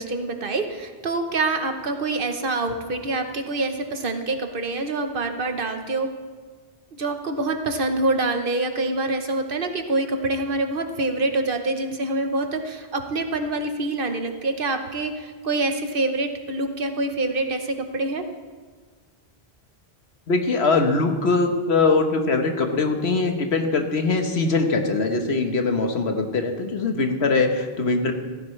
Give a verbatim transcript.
Interesting बताई। तो क्या आपका कोई ऐसा आउटफिट या आपके कोई ऐसे पसंद के कपड़े हैं जो आप बार बार डालते हो, जो आपको बहुत पसंद हो डालने? या कई बार ऐसा होता है ना कि कोई कपड़े हमारे बहुत फेवरेट हो जाते हैं जिनसे हमें बहुत अपनेपन वाली फील आने लगती है। क्या आपके कोई ऐसे फेवरेट लुक या कोई फेवरेट ऐसे कपड़े हैं? देखिए अ, लुक अ, और जो फ़ेवरेट कपड़े होते हैं, ये डिपेंड करते हैं सीज़न क्या चल रहा है। जैसे इंडिया में मौसम बदलते रहते हैं, जैसे विंटर है, तो विंटर